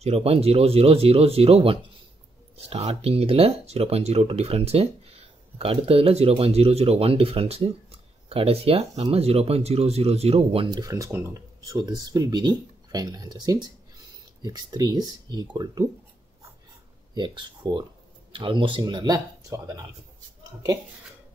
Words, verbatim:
zero point zero zero zero zero one. Starting இதில் zero point zero two difference, அடுத்ததில் zero point zero zero one difference, கடைசியாக நம்ம zero point zero zero zero one difference கொண்டு வரும். So this will be the final answer since x three is equal to x four. Almost similar, la? So அதனால். Okay.